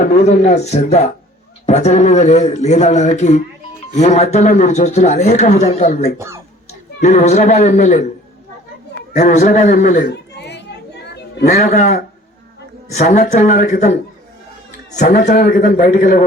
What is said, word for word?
మీదున్న శ్రద్ధ ప్రజల మీద లేదనడానికి ఈ మధ్యలో మీరు చూస్తున్న అనేక ఉదంతాలు ఉన్నాయి. నేను హుజరాబాద్ ఎమ్మెల్యేను నేను హుజరాబాద్ ఎమ్మెల్యేను నేను ఒక సంవత్సరాల క్రితం సంవత్సరాల క్రితం బయటికి వెళ్ళ